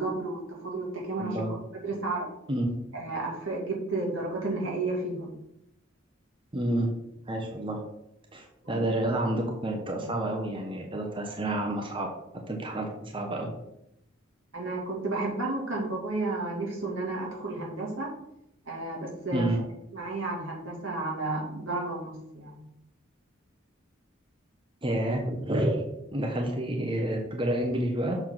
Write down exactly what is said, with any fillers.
بالضبط، والتفاضل والتكامل عشان صح. كنت بادرس عربي. آآ قف جِبت الدرجات النهائية فيهم. إمم، عاش والله. لأ، ده الرياضة عندكم كانت صعبة أوي، يعني الرياضة بتاع الثانوية العامة صعبة، حتى امتحاناتها صعبة أوي. أنا كنت باحبها وكان بابايا نِفْسه إن أنا أدخل هندسة، آآ بس إمم. فرقت معايا على الهندسة على درجة ونُص يعني. ياه! دخلتِ تجارة إنجليش بقى؟